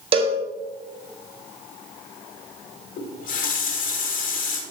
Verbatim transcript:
(no speech)